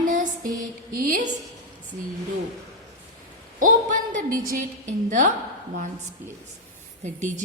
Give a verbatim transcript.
minus eight is zero. Open the digit in the ones place. The digit